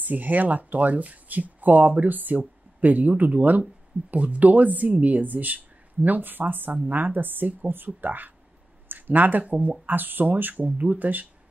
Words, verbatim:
esse relatório que cobre o seu período do ano por doze meses. Não faça nada sem consultar. Nada como ações, condutas